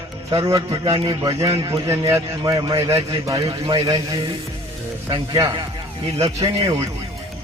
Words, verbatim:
सर्व ठिकाणी भजन पूजन यात महिलांची भाविक महिलांची संख्या ही लक्षणीय होती.